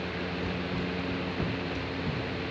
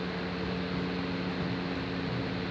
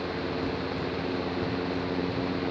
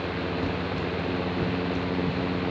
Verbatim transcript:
(no speech)